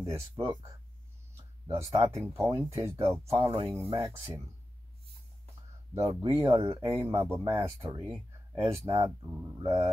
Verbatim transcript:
this book. The starting point is the following maxim. The real aim of mastery is not uh,